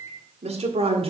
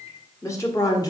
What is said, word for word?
Mister Bryan